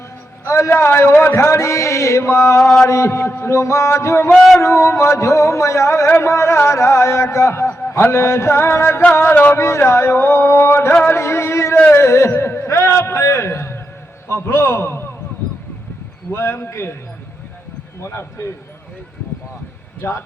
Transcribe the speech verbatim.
અલા ઓઢાડી મારી રૂમા ઝુમા રૂમ ઝુમ આવે મારા રાયકા હલે જાણકારો વિરાયો ઓઢાડી રે એ ભાઈ પભરો હું એમ કે મોના જાત